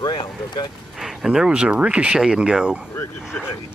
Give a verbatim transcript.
Round, okay? And there was a ricochet and go. Ricochet.